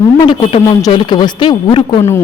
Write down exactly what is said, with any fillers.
ఉమ్మడి కుటుంబం జోలికి వస్తే ఊరుకోను.